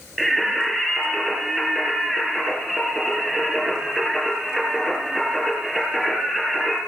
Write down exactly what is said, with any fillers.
(no speech)